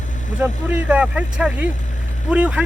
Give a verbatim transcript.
우선 뿌리가 활착이 뿌리 활